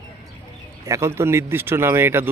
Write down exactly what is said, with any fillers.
এখন তো নির্দিষ্ট নামে এটা